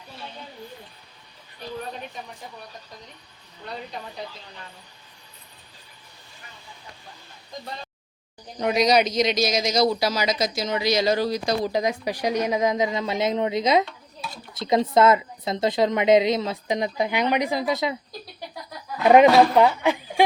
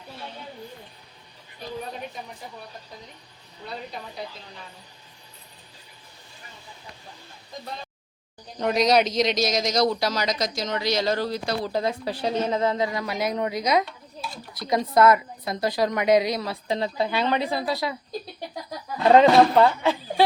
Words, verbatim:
ಉಳ್ಳಾಗಡ್ಡಿ ಟೊಮೆಟೊ ಹೋಗಕತ್ತದ್ರಿ. ಉಳ್ಳಾಗಡ್ಡಿ ಟೊಮೆಟೊ ಹಾಕ್ತೀನಿ ನಾನು ನೋಡ್ರಿ. ಈಗ ಅಡ್ಗೆ ರೆಡಿ ಆಗ್ಯದ. ಈಗ ಊಟ ಮಾಡಕತ್ತೀವಿ ನೋಡ್ರಿ. ಎಲ್ಲರೂ ಇತ್ತ ಊಟದಾಗ ಸ್ಪೆಷಲ್ ಏನದ ಅಂದ್ರೆ ನಮ್ಮ ಮನ್ಯಾಗ ನೋಡ್ರಿ ಈಗ ಚಿಕನ್ ಸಾರ್ ಸಂತೋಷ್ ಅವ್ರು ಮಾಡ್ಯಾರ್ರಿ. ಮಸ್ತ್ ಅನ್ನತ್ತ. ಹೆಂಗ್ ಮಾಡಿ ಸಂತೋಷ? ಹೊರಗದಪ್ಪ